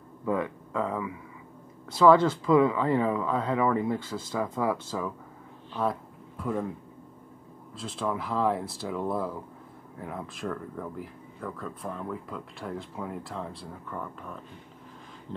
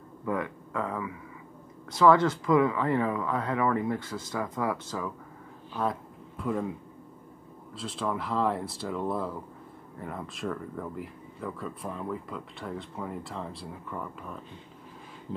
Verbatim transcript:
But, um, so I just put, you know, I had already mixed this stuff up, so I put them just on high instead of low, and I'm sure they'll be, they'll cook fine. We've put potatoes plenty of times in the crock pot.